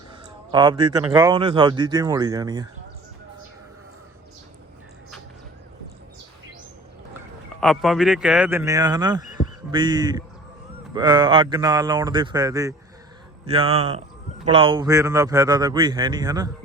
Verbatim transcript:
ਆਪਦੀ ਤਨਖਾਹ ਉਹਨੇ ਸਬਜ਼ੀ 'ਚ ਹੀ ਮੋੜੀ ਜਾਣੀ ਆ। ਆਪਾਂ ਵੀਰੇ ਕਹਿ ਦਿੰਦੇ ਆ ਹਨਾ ਵੀ ਅੱਗ ਨਾ ਲਾਉਣ ਦੇ ਫਾਇਦੇ ਜਾਂ ਪਲਾਓ ਫੇਰਨ ਦਾ ਫਾਇਦਾ ਤਾਂ ਕੋਈ ਹੈ ਨਹੀਂ ਹਨਾ।